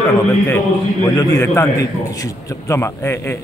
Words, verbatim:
Perché voglio dire, tanti, insomma, è, è,